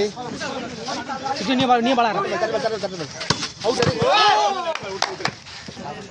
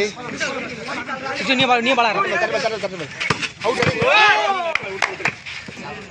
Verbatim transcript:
Itu ni bal ni balar.